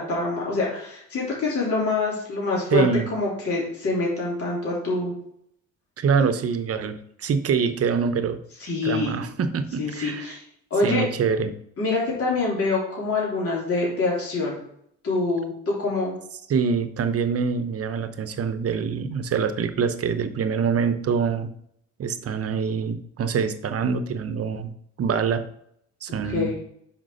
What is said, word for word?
trama. O sea, siento que eso es lo más, lo más fuerte, Sí, como que se metan tanto a tu... claro, sí, al- sí que queda uno, pero tramado. Sí, sí, sí. Sí, muy Oye, chévere. mira que también veo como algunas de, de acción. Tú, tú como... Sí, también me, me llama la atención del, o sea, las películas que desde el primer momento están ahí, no sé, disparando, tirando bala, Ok. son